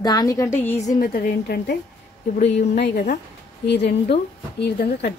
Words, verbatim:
దానికంటే easy method ఏంటంటే ఇప్పుడు ఇవి ఉన్నాయి కదా, ఈ రెండు ఈ విధంగా కట్